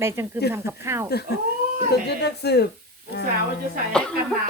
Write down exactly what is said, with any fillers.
แม่จังคือทำกับข้าวตัวจะนักสืบสาวจะใส่ให้กันหนาว